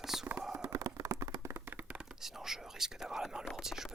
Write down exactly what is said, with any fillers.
t'asseoir. Sinon je risque d'avoir la main lourde si je peux